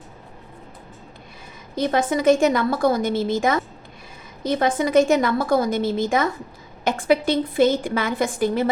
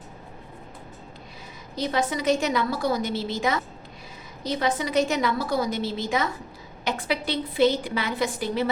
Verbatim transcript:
ఈ పర్సన్కి అయితే నమ్మకం ఉంది మీ మీద ఈ పర్సన్కి అయితే నమ్మకం ఉంది మీ మీద ఎక్స్పెక్టింగ్ ఫెయిత్ మేనిఫెస్టింగ్